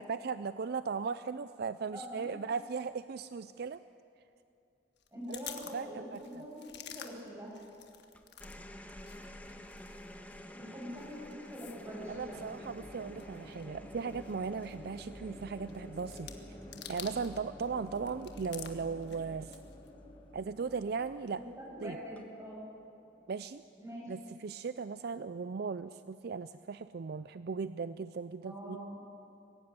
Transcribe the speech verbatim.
فاكهة بناكلها طعمها حلو ف- فمش فارق بقى فيها ايه، مش مشكلة. انا بحبها كفاكهة. ولا كلها؟ انا بصراحه بصي اقول لك على حاجه، في حاجات معينه بحبها شتوي وفي حاجات بحبها صيفي. يعني مثلا طب- طبعا طبعا لو لو از توتال يعني لا، صيف متأكد اه. ماشي. بس في ماشي. الشتاء مثلا الرمان، بصي انا سفاحه رمان بحبه جدا جدا جدا في. اه